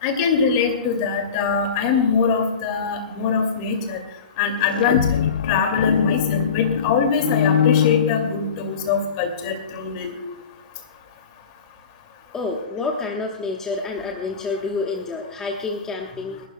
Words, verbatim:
I can relate to that. Uh, I am more of the more of nature and adventure traveler myself, but always I appreciate a good dose of culture thrown in. Oh, what kind of nature and adventure do you enjoy? Hiking, camping?